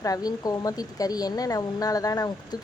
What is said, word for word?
பிரவீன் கோமதி திக்காரி என்ன நான் உன்னால தான் நான் தூக்கி